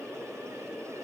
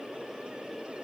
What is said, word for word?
(no speech)